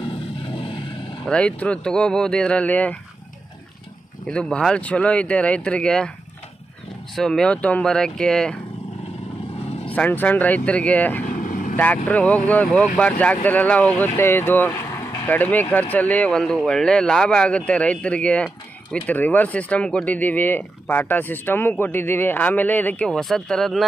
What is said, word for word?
ರೈತರು ತಗೋಬೋದು ಇದರಲ್ಲಿ. ಇದು ಭಾಳ ಚಲೋ ಐತೆ ರೈತರಿಗೆ. ಸೊ ಮೇವು ತೊಗೊಂಬರೋಕ್ಕೆ ಸಣ್ಣ ಸಣ್ಣ ರೈತರಿಗೆ ಟ್ಯಾಕ್ಟ್ರ್ ಹೋಗಿ ಹೋಗ್ಬಾರ್ದು ಜಾಗದಲ್ಲೆಲ್ಲ ಹೋಗುತ್ತೆ. ಇದು ಕಡಿಮೆ ಖರ್ಚಲ್ಲಿ ಒಂದು ಒಳ್ಳೆ ಲಾಭ ಆಗುತ್ತೆ ರೈತರಿಗೆ. ವಿತ್ ರಿವರ್ಸ್ ಸಿಸ್ಟಮ್ ಕೊಟ್ಟಿದ್ದೀವಿ, ಪಾಟ ಸಿಸ್ಟಮ್ಮು ಕೊಟ್ಟಿದ್ದೀವಿ. ಆಮೇಲೆ ಇದಕ್ಕೆ ಹೊಸ ಥರದನ್ನ